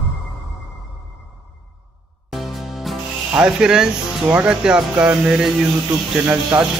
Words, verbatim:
hi friends, स्वागत है आपका मेरे यूट्यूब चैनल ताज